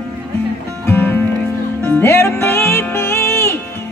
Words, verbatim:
And there to meet me